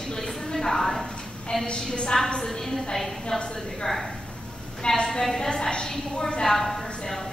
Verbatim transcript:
She leads them to God, and she disciples them in the faith and helps them to grow. As Rebecca does that, she pours out herself